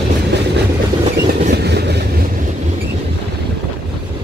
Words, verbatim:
(no speech)